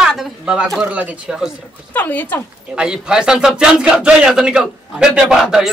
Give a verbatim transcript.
बाबा गोर लगे छियो चल ये चल आ ई फैशन सब चेंज कर जो यहां से निकल बेटे बात है